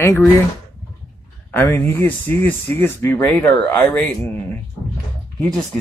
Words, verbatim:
angry. I mean, he gets, he gets, he gets berate or irate, and he just gets